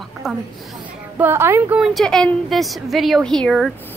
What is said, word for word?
Um, but I'm going to end this video here.